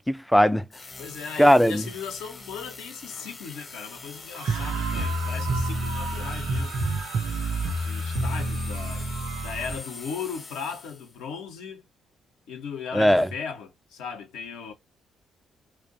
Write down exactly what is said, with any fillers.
Que fada. Pois é, cara, e a civilização humana tem esses ciclos, né, cara? Uma coisa engraçada, né? Parecem ciclos naturais mesmo. Os estágios da, da era do ouro, prata, do bronze e do era é. do ferro, sabe? Tem o...